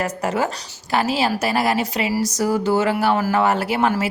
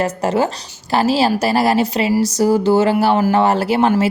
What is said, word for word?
చేస్తారు. కానీ ఎంతైనా కానీ ఫ్రెండ్స్ దూరంగా ఉన్న వాళ్ళకి మన మీద